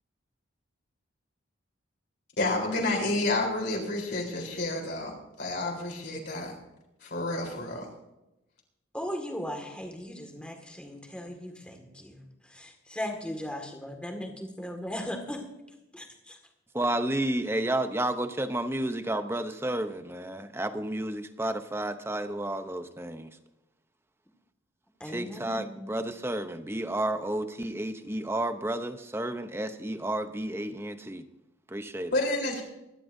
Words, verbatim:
Yeah, have a good night, E. I really appreciate your share, though. Like, I appreciate that. For real, for real. Oh, you are hater. You just Maxine tell you thank you. Thank you, Joshua. That make you feel better. Before I leave, hey, y'all y'all go check my music out, Brother Servant, man. Apple Music, Spotify, Tidal, all those things. TikTok, Amen. Brother Servant, B R O T H E R, Brother Servant, S E R V A N T. Appreciate Put it. it in the